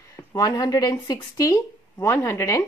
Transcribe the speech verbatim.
one hundred sixty, one hundred